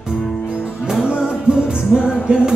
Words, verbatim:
Mama puts my gun